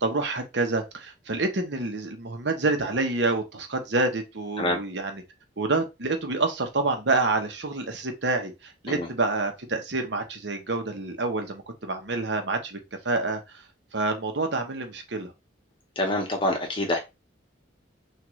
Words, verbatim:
طب روح هات كذا، فلقيت إن ال المهمات زادت عليَّ والتاسكات زادت و تمام. ويعني وده لقيته بيأثّر طبعًا بقى على الشغل الأساسي بتاعي، لقيت أيوه. بقى في تأثير ما عادش زي الجودة الأول زي ما كنت باعملها، ما عادش بالكفاءة، فالموضوع ده عامل لي مشكلة. تمام طبعًا أكيد